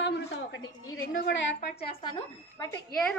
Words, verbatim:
అమృతం ఒకటి, ఈ రెండు కూడా ఏర్పాటు చేస్తాను. బట్ ఏ